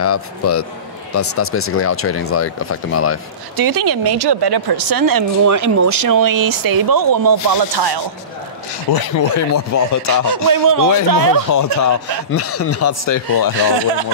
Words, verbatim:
have, but that's, that's basically how trading's like affected my life. Do you think it made you a better person and more emotionally stable or more volatile? Way, way more volatile. Way more volatile? Way more volatile. not, not stable at all. Way more